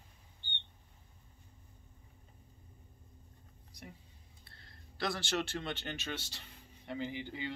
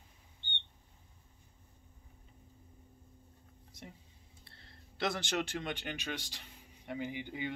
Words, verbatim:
See? Doesn't show too much interest. I mean, he, he